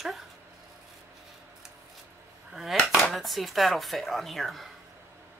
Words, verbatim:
Alright, so let's see if that'll fit on here.